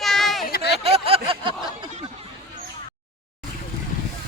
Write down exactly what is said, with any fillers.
ไง